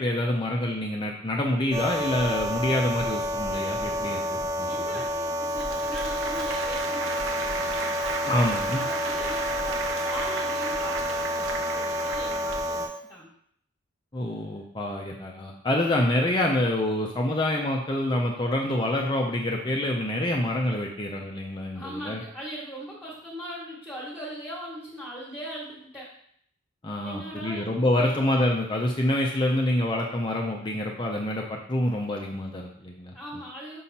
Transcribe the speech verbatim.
இப்ப ஏதாவது மரங்கள் நீங்க ந நட முடியுதா? இல்ல முடியாத மாரி ஒரு சூழ்நிலையா? எப்படி இருக்கு உங்களுக்கு? இல்ல. புதுசா கல்யாணம் பண்ணி போகும்போது ஆமாங்க. அ வெளியில ப ஹால்ல விண்டோ வச்சிருக்கிறதுக்கு எங்களுக்கும் ஒத்துக்கிட்டாங்க. ஓ! பா என்னடா! அதுதான் நெறைய அந்த ஒ சமுதாயமாக்கல் நம்ம தொடர்ந்து வளர்றோம் அப்படிங்கிற பேர்ல இவங்க நெறைய மரங்கள வெட்டிறாங்க இல்லைங்களா? இந்த இதுல. ஆமாங்க. அது எனக்கு ரொம்ப கஷ்டமா இருந்துச்சு. அழுக அழுகையா வந்துச்சு. நான் அழுதே அழுதுப்புட்டேன். ஆ என்னடா புரியுது. ரொம்ப இப்படி வருத்தமா தான் இருந்திருக்கும். அதுவும் சின்ன வயசுலருந்து நீங்க வளர்த்த மரம் அப்படிங்கிறப்ப அதன் மேல பற்றும் ரொம்ப அதிகமா தான் இருக்கும் இல்லைங்களா? ம். ஆமா. அது